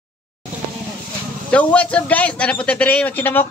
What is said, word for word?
So what's up guys? Ano po tayo magsinamok?